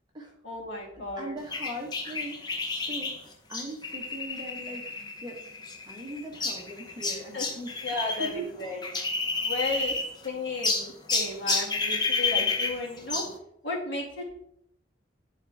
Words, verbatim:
Oh my And the god. harsh way too. I'm sitting there like, yep, I'm the problem here actually. Yeah, that is right. Well, same, same. I'm literally like you. And you know what makes it